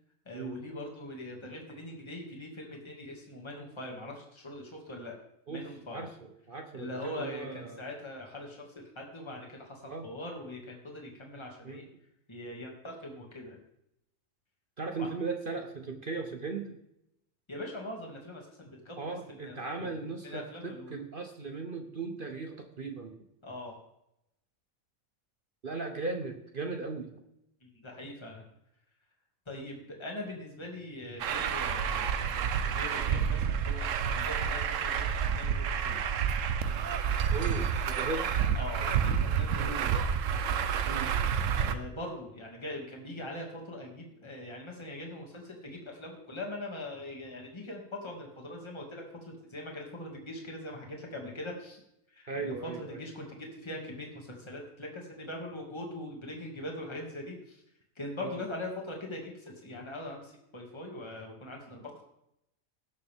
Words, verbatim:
آآ وليه برضه ل The Revenant ليه ليه فيلم تاني اسمه Man on Fire ما أعرفش أنت شر شُفته والّا لأ Man on أوف! Fire عارفه، عارفه اللي لمّا قال هو إن كان هو ساعتها حالف شخص لحد وبعد كده حصل آه. حوار وكان فضل يكمّل عشان إمم. إيه، ي ينتقم وكده. تعرف إن الفيلم صح؟ ده اتسرق في تركيا وفي الهند؟ يا باشا معظم الأفلام أساسًا بتcopy paste آه، من أفلام اتعمل ال من نسخة أفلام طبق ال الأصل منه بدون تغيير تقريبًا. آه. لا، لأ جامد، جامد أوي. إمم، ده حقيقي فعلًا. طيب أنا بالنسبة لي أوه! آه. آآ برضه يعني جا كان بييجي عليّا فترة أجيب آآ يعني مثلًا يعجبني مسلسل فاجيب أفلامه كلّها، ما أنا ما يعني دي كانت فترة من الفترات زي ما قُلت لك فترة زي ما كانت فترة الجيش كده زي ما حكيت لك قبل كده، إن أيوه، فترة أيوه، أيوه. الجيش كنت جِبت فيها كمية مسلسلات لا كاسا دي بابل وجوت وبريكنج باد والحاجات زي دي، كانت برضه إمم. جات عليّا فترة كده أجيب سلس يعني أقعد أمسك واي فاي و وأكون عارف إن الباقة